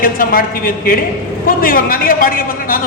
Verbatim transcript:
ಕೆಲಸ ಮಾಡ್ತೀವಿ ಅಂತ ಹೇಳಿ ಖುದ್ದು ಇವಾಗ ನನಗೆ ಬಾಡಿಗೆ ಬಂದ್ರೆ ನಾನು